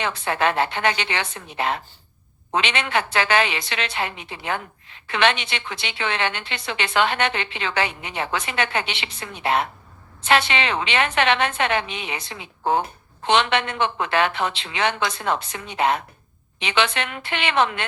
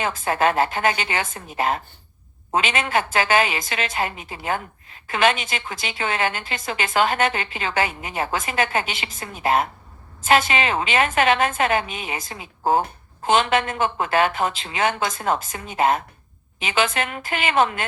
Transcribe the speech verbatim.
역사가 나타나게 되었습니다. 우리는 각자가 예수를 잘 믿으면 그만이지 굳이 교회라는 틀 속에서 하나 될 필요가 있느냐고 생각하기 쉽습니다. 사실 우리 한 사람 한 사람이 예수 믿고 구원받는 것보다 더 중요한 것은 없습니다. 이것은 틀림없는